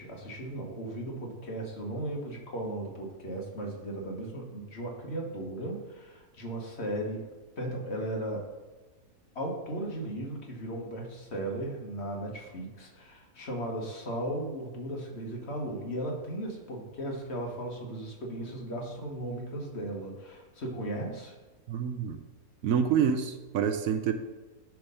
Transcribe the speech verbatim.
assistido não, ouvido o podcast, eu não lembro de qual é o nome do podcast, mas ele era da mesma, de uma criadora de uma série, perdão, ela era autora de livro que virou um best-seller na Netflix, chamada Sal, Gordura, Acidez e Calor. E ela tem esse podcast que ela fala sobre as experiências gastronômicas dela. Você conhece? Hum, Não conheço. Parece ser inter...